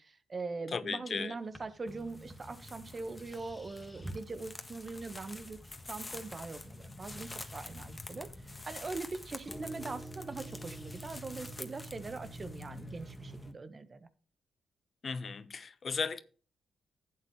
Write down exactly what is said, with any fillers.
Eee, Tabii bazı ki. günler mesela çocuğum, işte, akşam şey oluyor, ııı, gece uykusuz uyanıyor, ben bir uykusuz kalkıyorum, daha yorgun oluyorum. Bazı gün çok daha enerjik oluyorum. Hani, öyle bir çeşitleme de aslında daha çok hoşuma gider. Dolayısıyla şeylere açığım yani geniş bir şekilde önerilere. Hı hı. Özellik